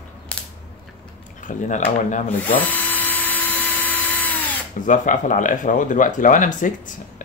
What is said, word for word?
خلينا الاول نعمل الظرف. الظرف قفل على الاخر اهو. دلوقتي لو انا مسكت